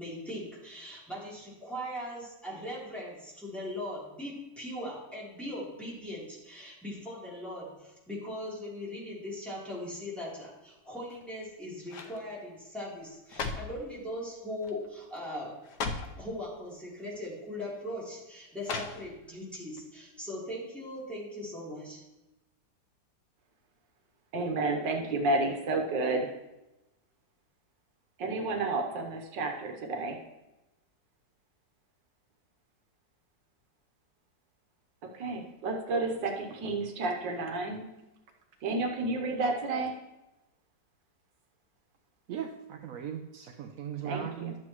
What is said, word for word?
may think, but it requires a reverence to the Lord. Be pure and be obedient before the Lord, because when we read in this chapter, we see that uh, holiness is required in service, and only those who uh, who are consecrated could approach the sacred duties. So thank you, thank you so much. Amen. Thank you, Maddie. So good. Anyone else on this chapter today? Okay, let's go to Second Kings chapter nine. Daniel, can you read that today? Yeah, I can read Second Kings nine. Thank you.